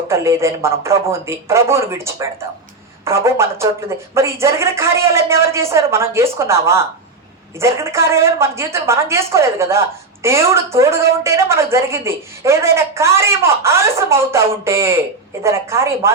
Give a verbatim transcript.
లేదని మనం ప్రభువుని ప్రభువుని విడిచిపెడతాం. ప్రభు మన చోట్ల మరి ఈ జరిగిన కార్యాలన్నీ ఎవరు చేశారు? మనం చేసుకున్నావా? ఈ జరిగిన కార్యాలను మన జీవితంలో మనం చేసుకోలేదు కదా. దేవుడు తోడుగా ఉంటేనే మనకు జరిగింది. ఏదైనా కార్యము ఆలస్యం అవుతా ఉంటే, ఏదైనా కార్యం